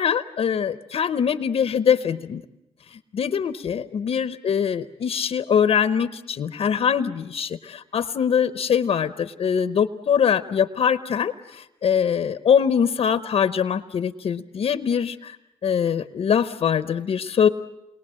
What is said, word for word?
Eee, kendime bir bir hedef edindim. Dedim ki bir, eee, işi öğrenmek için, herhangi bir işi, aslında şey vardır, eee, doktora yaparken, eee, on bin saat harcamak gerekir diye bir, eee, laf vardır, bir söz